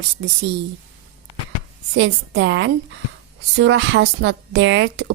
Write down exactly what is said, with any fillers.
the sea. Since then, Surah has not dared to